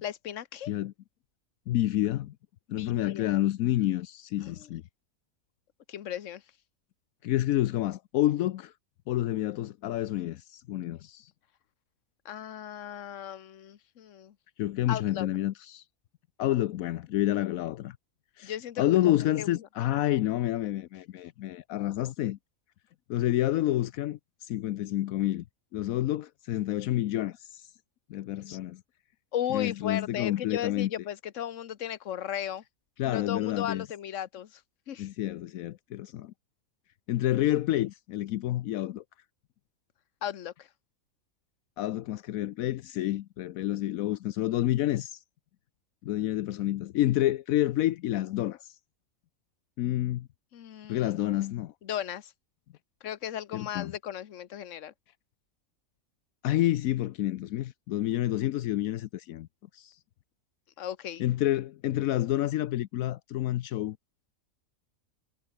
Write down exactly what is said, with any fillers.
¿La espinaque? Ya, bífida. Una enfermedad que le dan a Bífida. los niños. Sí, sí, sí. Qué impresión. ¿Qué crees que se busca más? ¿Old Doc o los Emiratos Árabes Unidos? Unidos. Ah, hmm, Yo creo que hay mucha gente en Outlook. Emiratos. Outlook, bueno, yo iré a la, la otra. Yo siento que Outlook lo como buscan. que ses- uno- Ay, no, mira, me, me, me, me, me arrasaste. Los Emiratos lo buscan cincuenta y cinco mil. Los Outlook, sesenta y ocho millones de personas. Me Uy, destrozaste fuerte. Es que yo decía, yo completamente. pues que todo el mundo tiene correo. No Claro, es todo el mundo verdad, va a los tienes, Emiratos. es cierto, es cierto, tienes razón. Entre River Plate, el equipo, y Outlook. Outlook. Outlook más que River Plate, sí, River Plate lo, sí, lo buscan solo dos millones. Dos millones de personitas. Y entre River Plate y las donas. Mm, Porque las Mm, donas, no, donas. Creo que es algo más ¿cierto? de conocimiento general. Ay, sí, por quinientos mil. Dos millones doscientos y dos millones setecientos. Ok. Entre, entre las donas y la película Truman Show,